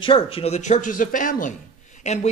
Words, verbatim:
church. You know, the church is a family. And we